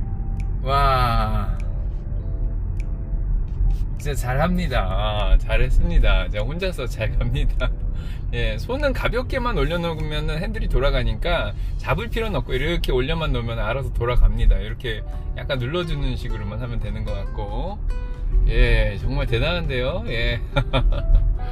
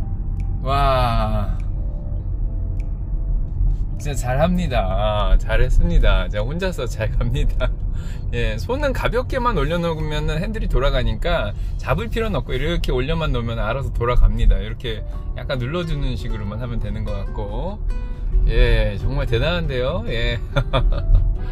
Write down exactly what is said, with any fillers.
와, 진짜 잘합니다. 아, 잘했습니다. 제가 혼자서 잘 갑니다. 예, 손은 가볍게만 올려놓으면 핸들이 돌아가니까 잡을 필요는 없고 이렇게 올려만 놓으면 알아서 돌아갑니다. 이렇게 약간 눌러주는 식으로만 하면 되는 것 같고, 예, 정말 대단한데요. 예.